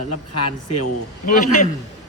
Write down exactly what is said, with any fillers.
รำคาญเซลล์